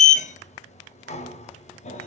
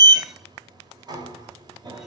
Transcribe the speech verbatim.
(no speech)